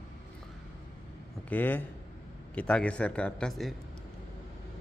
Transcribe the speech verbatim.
Oke, kita geser ke atas ya.